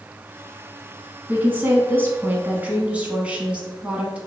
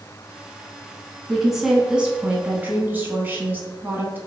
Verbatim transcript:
We can say at this point that dream distortion is the product